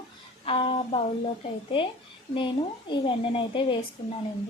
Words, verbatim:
ఆ బౌల్లోకి అయితే నేను ఈ వెన్నెనైతే వేస్తున్నానండి.